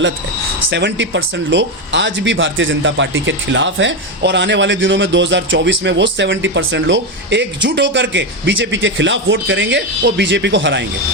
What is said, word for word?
गलत है। सत्तर परसेंट लोग आज भी भारतीय जनता पार्टी के खिलाफ हैं और आने वाले दिनों में दो हज़ार चौबीस में वो सत्तर परसेंट लोग एकजुट होकर के बीजेपी के खिलाफ वोट करेंगे और बीजेपी को हराएंगे।